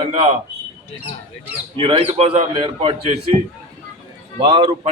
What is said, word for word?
ఈ రైతు బజార్లు ఏర్పాటు చేసి వారు